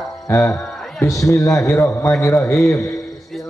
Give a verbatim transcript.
Bismillahirrahmanirrahim.